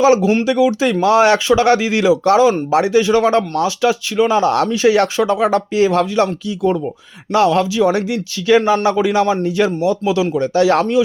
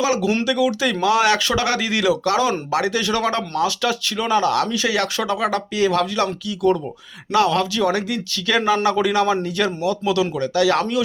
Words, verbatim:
সকাল ঘুম থেকে উঠতেই মা একশো টাকা দিয়ে দিল, কারণ বাড়িতে সেরকম একটা মাছ টাছ ছিল না। না আমি সেই একশো টাকাটা পেয়ে ভাবছিলাম কি করব না, ভাবছি অনেকদিন চিকেন রান্না করি না আমার নিজের মত মতন করে, তাই আমিও